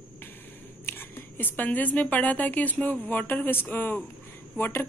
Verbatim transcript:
sponges में पढ़ा था कि उसमें वाटर वाटर